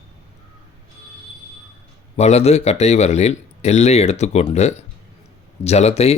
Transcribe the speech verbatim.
வலது கட்டை விரலில் எல்லை எடுத்துக்கொண்டு ஜலத்தை